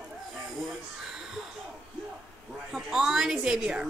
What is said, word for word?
Come on, Xavier.